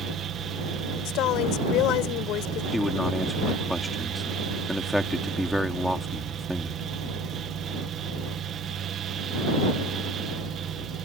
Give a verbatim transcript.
Stallings, realizing the boy's position. He would not answer my questions, and affected to be very lofty thing.